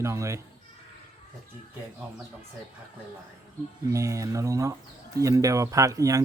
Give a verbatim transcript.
น้องเลยแต่จีแกงออมมันต้องใส่ผักหลายๆแม่นเนาะลุงเนาะเย็นแบบว่าผักยัง